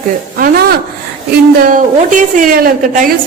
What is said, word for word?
இருக்கு. ஆனா இந்த ஓடிஎஸ் ஏரியால இருக்க டைல்ஸ்